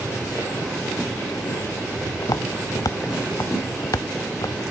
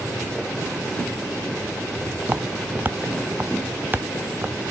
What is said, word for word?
(no speech)